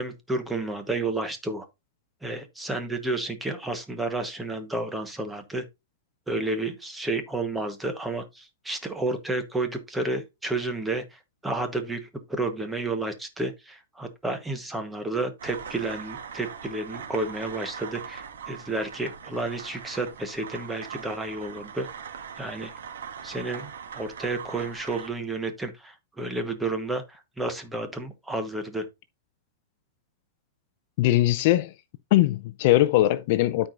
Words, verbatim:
durgunluğa da yol açtı bu. Eee, sen de diyorsun ki aslında rasyonel davransalardı öyle bir şey olmazdı ama işte ortaya koydukları çözüm de daha da büyük bir probleme yol açtı. Hatta insanlar da tepkilen tepkilerini koymaya başladı. Dediler ki ulan hiç yükseltmeseydin belki daha iyi olurdu. Yani senin ortaya koymuş olduğun yönetim böyle bir durumda nasıl bir adım aldırdı? Birincisi teorik olarak benim or